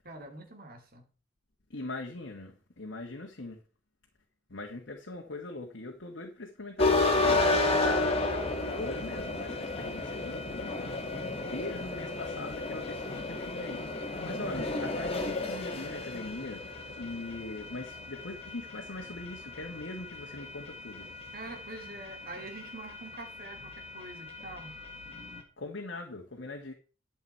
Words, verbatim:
Cara, muito massa. Imagino, imagino sim. Imagino que deve ser uma coisa louca. E eu tô doido pra experimentar. Agora mesmo, mas desde o mês passado que eu decidi que eu fiquei. Mas olha, agora eu tô na academia. E... Mas depois que a gente conversa mais sobre isso, eu quero mesmo que você me conta tudo. Cara, pois é. Aí a gente marca um café, qualquer coisa, que tal? Combinado, combinadinho.